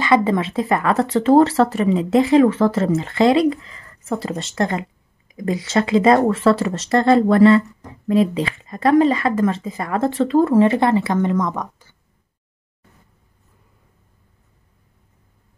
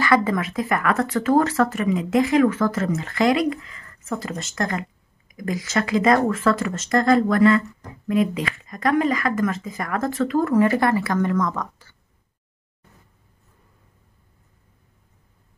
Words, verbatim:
لحد ما ارتفع عدد سطور، سطر من الداخل وسطر من الخارج. سطر بشتغل بالشكل ده وسطر بشتغل وانا من الداخل. هكمل لحد ما ارتفع عدد سطور ونرجع نكمل مع بعض.